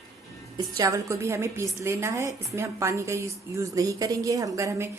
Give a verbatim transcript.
इस चावल को भी हमें पीस लेना है। इसमें हम पानी का यूज नहीं करेंगे। हम अगर हमें